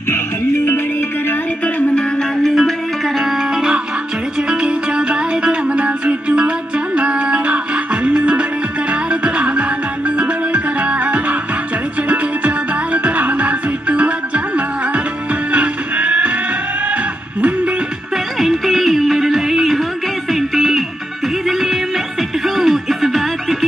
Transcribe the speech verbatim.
कल्लू बड़े करार करमना लालू बड़े करार चढ़ चढ़ के चौबारे करमना स्वीटू आजा मारे आलू बड़े करार करमना लालू बड़े करार चढ़ चढ़ के चौबारे करमना स्वीटू आजा मारे मुंडे पेलेंटी मेरे लिए हो गए सेंटी तेरे लिए मैं सेट हूँ इस बात की